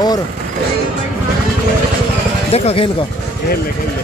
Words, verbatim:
और देखा खेल का खेल ले खेल ले